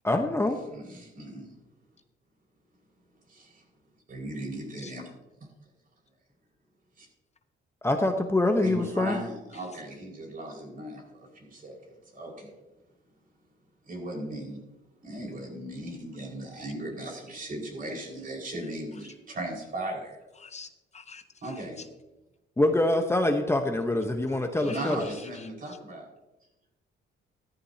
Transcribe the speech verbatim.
I don't know. So you didn't get that out. I talked to Pooh earlier. He was fine. Okay, he just lost his mind for a few seconds. Okay. It wasn't me. It wasn't me. He got a little angry about some situations that shouldn't even transpire. Okay. Well, girl, it sounds like you talking in riddles. If you want to tell us, no, tell us. There's nothing to talk about.